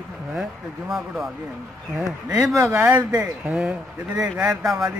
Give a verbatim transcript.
जुमा को आगे हैं नहीं बगैर थे जितने गैरतावादी